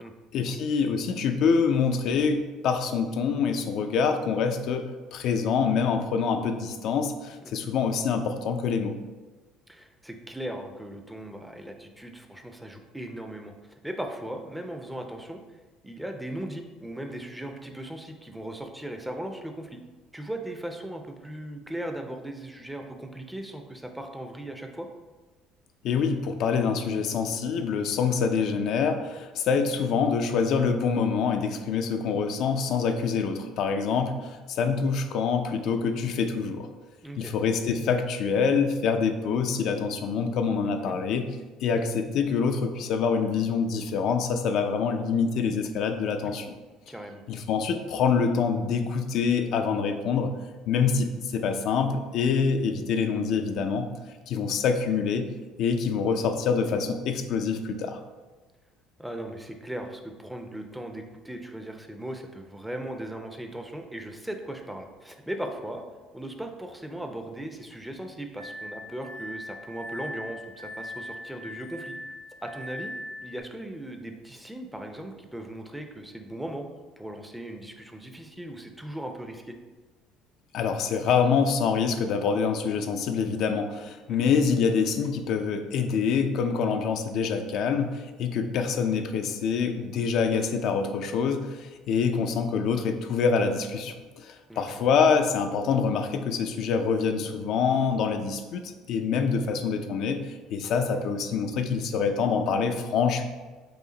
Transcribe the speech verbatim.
Mmh. Et puis aussi, tu peux montrer par son ton et son regard qu'on reste présent, même en prenant un peu de distance. C'est souvent aussi important que les mots. C'est clair, hein, que le ton, bah, et l'attitude, franchement, ça joue énormément. Mais parfois, même en faisant attention, il y a des non-dits ou même des sujets un petit peu sensibles qui vont ressortir et ça relance le conflit. Tu vois des façons un peu plus claires d'aborder ces sujets un peu compliqués sans que ça parte en vrille à chaque fois? Et oui, pour parler d'un sujet sensible, sans que ça dégénère, ça aide souvent de choisir le bon moment et d'exprimer ce qu'on ressent sans accuser l'autre. Par exemple, ça me touche quand plutôt que tu fais toujours. Il Ok. faut rester factuel, faire des pauses si la tension monte comme on en a parlé, et accepter que l'autre puisse avoir une vision différente. Ça, ça va vraiment limiter les escalades de la tension. Carrément. Il faut ensuite prendre le temps d'écouter avant de répondre, même si c'est pas simple, et éviter les non-dits évidemment, qui vont s'accumuler et qui vont ressortir de façon explosive plus tard. Ah non, mais c'est clair, parce que prendre le temps d'écouter et de choisir ses mots, ça peut vraiment désamorcer une tension, et je sais de quoi je parle. Mais parfois, on n'ose pas forcément aborder ces sujets sensibles, parce qu'on a peur que ça plombe un peu l'ambiance, ou que ça fasse ressortir de vieux conflits. À ton avis, il y a ce que euh, des petits signes, par exemple, qui peuvent montrer que c'est le bon moment pour lancer une discussion difficile, ou c'est toujours un peu risqué? Alors c'est rarement sans risque d'aborder un sujet sensible évidemment, mais il y a des signes qui peuvent aider, comme quand l'ambiance est déjà calme et que personne n'est pressé ou déjà agacé par autre chose et qu'on sent que l'autre est ouvert à la discussion. Ouais. Parfois, c'est important de remarquer que ces sujets reviennent souvent dans les disputes et même de façon détournée, et ça, ça peut aussi montrer qu'il serait temps d'en parler franchement.